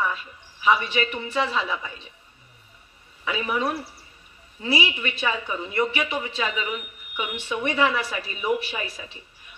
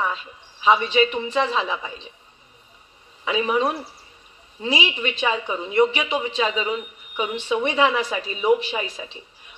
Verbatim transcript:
आहे, हा विजय तुमचा झाला पाहिजे। आणि म्हणून नीट विचार करून, योग्य तो विचार करून करून संविधानासाठी, लोकशाहीसाठी